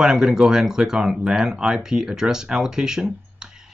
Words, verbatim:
I'm going to go ahead and click on LAN I P address allocation.